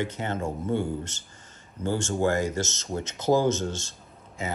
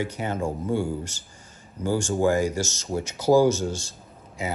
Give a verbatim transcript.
The candle moves, moves away, this switch closes,